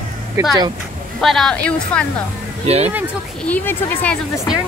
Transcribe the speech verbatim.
Good but, job. But uh, it was fun though. Yeah. He even took he even took his hands off the steering